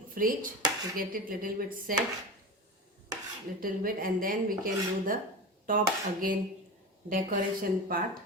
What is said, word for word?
fridge to get it little bit set, little bit, and then we can do the top again decoration part.